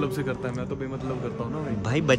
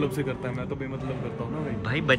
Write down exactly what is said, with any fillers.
मतलब से करता है, मैं तो बेमतलब करता हूँ ना भाई भाई